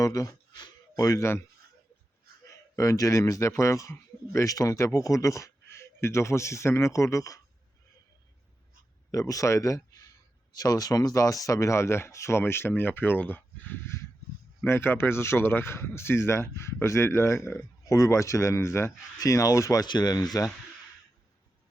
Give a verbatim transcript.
O yüzden önceliğimiz depo yok. beş tonluk depo kurduk. Hidrofor sistemini kurduk. Ve bu sayede çalışmamız daha stabil halde sulama işlemi yapıyor oldu. M K P S H olarak siz de özellikle hobi bahçelerinizde, teen house bahçelerinizde